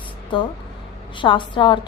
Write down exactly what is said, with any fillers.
तो शास्त्रार्थ